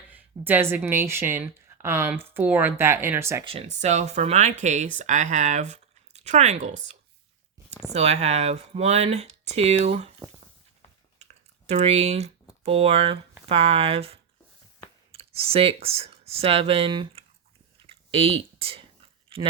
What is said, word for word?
designation um, for that intersection. So for my case, I have triangles. So I have one, two, three, four, five, six, seven, eight, nine,